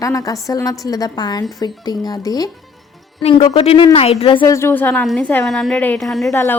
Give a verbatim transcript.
నాకు అస్సలు నచ్చలేదు ఆ ప్యాంట్ ఫిట్టింగ్ అది. ఇంకొకటి నేను నైట్ డ్రెస్సెస్ చూసాను, అన్ని సెవెన్ హండ్రెడ్ ఎయిట్ హండ్రెడ్ అలా